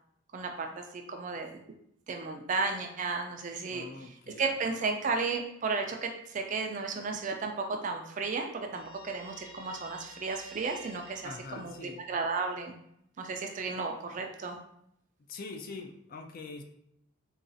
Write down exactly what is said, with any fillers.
con la parte así como de de montaña, no sé si Mm, es que pensé en Cali por el hecho que sé que no es una ciudad tampoco tan fría, porque tampoco queremos ir como a zonas frías, frías, sino que sea así ajá, como un clima sí. agradable. No sé si estoy en lo correcto. Sí, sí, aunque